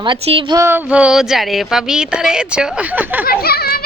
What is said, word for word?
মাছি ভো ভো যারে পাবি তারে ছো।